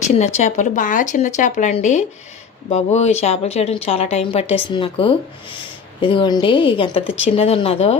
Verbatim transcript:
చిన్న చేపలు, బాగా చిన్న చేపలు అండి బాబు. ఈ చేపలు చేయడం చాలా టైం పట్టేసింది నాకు. ఇదిగోండి ఎంత చిన్నది ఉన్నదో.